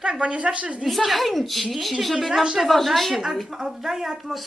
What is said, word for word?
Tak, bo nie zawsze zdjęcia, zachęcić, zdjęcie żeby nie nam towarzyszyły. Oddaje, oddaje atmosferę.